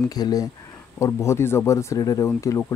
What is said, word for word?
खेले और बहुत ही ज़बरदस्त रेडर है उनके लोकल